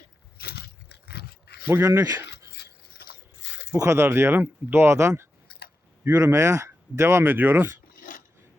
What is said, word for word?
Bugünlük bu kadar diyelim. Doğadan yürümeye devam ediyoruz.